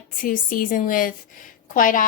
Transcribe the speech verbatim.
to season with quite